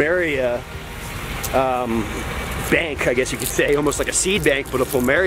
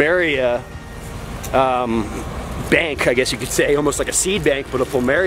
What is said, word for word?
area um, bank, I guess you could say, almost like a seed bank, but a plumeria.